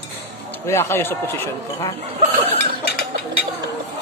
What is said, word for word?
Kaya kayo sa posisyon ko, ha?